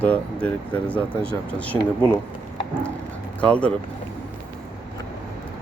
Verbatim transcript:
Da delikleri zaten şey yapacağız. Şimdi bunu kaldırıp